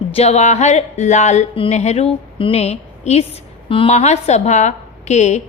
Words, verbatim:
जवाहरलाल नेहरू ने इस महासभा के